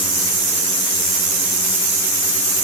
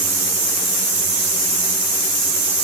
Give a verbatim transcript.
(no speech)